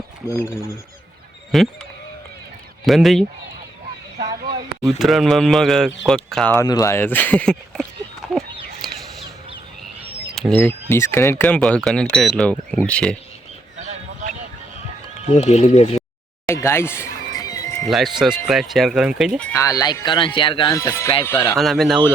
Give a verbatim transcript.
હમ બંધ થઈ ગયું ઉત્તરાયણ મનમાં કોઈક ખાવાનું લાવે છે એ ડિસ્કનેક્ટ કર પછી કનેક્ટ કરે એટલે ઉડશે ગાઈસ લાઈક સબસ્ક્રાઇબ શેર કરો કહી દે હા લાઈક કરો શેર કરો સબસ્ક્રાઇબ કરો અને અમે નવું